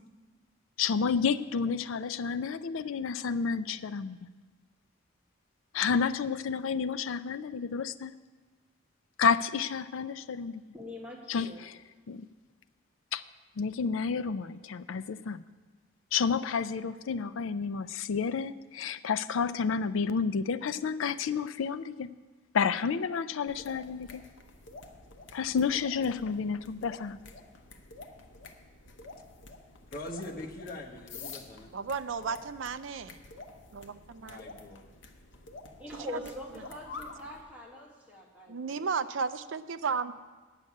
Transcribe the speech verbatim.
شما یک دونه چالش من ندین ببینین اصلا من چی دارم میگم. همتون گفتین آقای نیما شهرونده دیگه، درسته؟ قطعی شهروندش دارین نیما. چون نگی نه یا رو مایکم عزیزم، شما پذیرفتین آقای نیما سیره، پس کارت منو بیرون دیده، پس من قطعی مافیام دیگه، برای همین به من چالش دادین دیگه. پس نوش جونتون بینتون. بفهمید راضیه بکی رای میدید بابا. نوبت منه، نوبت منه. این خودرو میخواد زودتر خلاص شه. نیما چالش بگی با هم